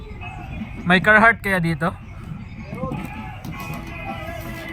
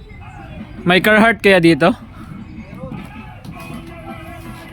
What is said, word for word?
May Carhartt kaya dito?